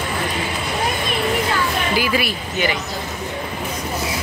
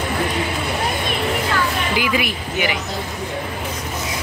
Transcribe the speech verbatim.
D three ये रही।